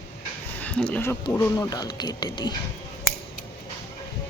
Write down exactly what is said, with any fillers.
এগুলো সব পুরোনো ডাল কেটে দিই।